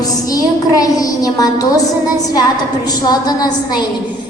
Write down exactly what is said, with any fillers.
всій Україні матусине свято прийшло до нас нині.